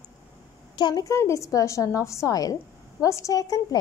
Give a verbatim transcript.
Chemical dispersion of soil was taken place